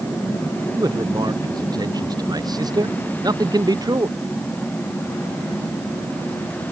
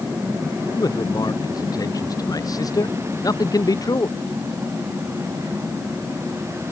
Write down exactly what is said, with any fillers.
With regard to his attentions to my sister, nothing can be truer.